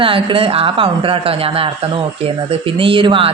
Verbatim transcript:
ആ പാൗണ്ടറാട്ടോ ഞാൻ നേരത്തെ നോക്കിയിരുന്നത്. പിന്നെ ഈ ഒരു